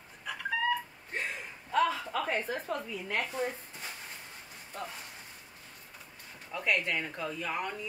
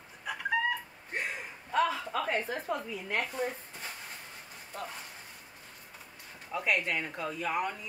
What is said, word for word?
Oh, okay, so it's supposed to be a necklace. Oh. Okay, Jane Nicole, you all need